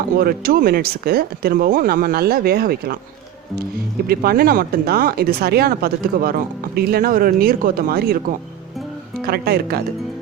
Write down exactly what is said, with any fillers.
ஒரு டூ மினிட்ஸுக்கு திரும்பவும் நம்ம நல்லா வேக வைக்கலாம். இப்படி பண்ணினா மட்டும்தான் இது சரியான பதத்துக்கு வரும். அப்படி இல்லைன்னா ஒரு நீர் கோத்த மாதிரி இருக்கும், கரெக்டாக இருக்காது.